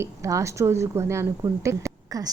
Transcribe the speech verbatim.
last రోజుకు అని అనుకుంటే